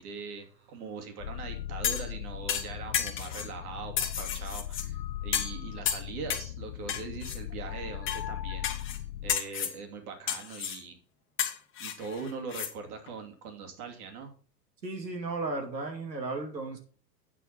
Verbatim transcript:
de como si fuera una dictadura, sino ya era como más relajado, más parchado. Y, y las salidas, lo que vos decís, el viaje de once también eh, es muy bacano y, y todo uno lo recuerda con, con nostalgia, ¿no? Sí, sí, no, la verdad en general, once